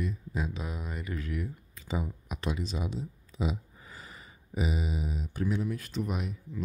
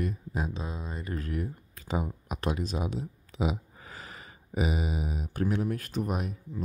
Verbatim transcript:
né, da L G, que está atualizada, tá? É, primeiramente tu vai no